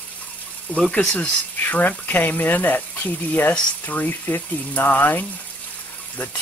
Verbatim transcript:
Lucas's shrimp came in at T D S three fifty-nine. The